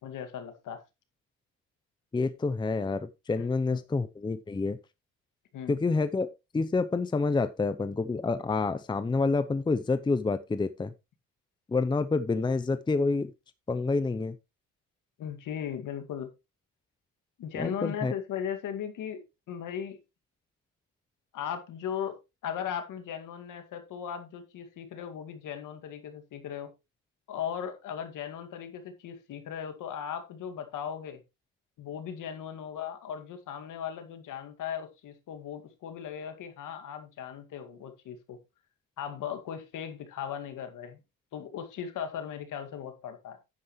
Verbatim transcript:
मुझे ऐसा लगता है। ये तो है यार, जेन्युइननेस तो होनी चाहिए। हम्म। क्योंकि है क्या, चीज से अपन समझ आता है अपन को कि आ, आ, सामने वाला अपन को इज्जत ही उस बात की देता है, वरना और फिर बिना इज्जत के कोई पंगा ही नहीं है। जी बिल्कुल। यार पर जेन्युइननेस है। इस वजह से भी कि भाई आप जो, अगर आप में जेन्युइननेस है तो आप जो चीज सीख रहे हो वो भी जेन्युइन तरीके से सीख रहे हो। और अगर जेन्युइन तरीके से चीज सीख रहे हो तो आप जो बताओगे वो भी जेन्युइन होगा, और जो सामने वाला जो जानता है उस चीज को वो उसको भी लगेगा कि हाँ आप जानते हो वो चीज को, आप ब- कोई फेक दिखावा नहीं कर रहे। तो उस चीज का असर मेरे ख्याल से बहुत पड़ता है।